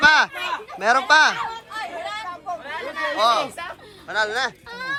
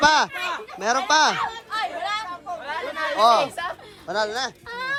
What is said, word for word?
Pa! Meron pa! Oh, panalo na.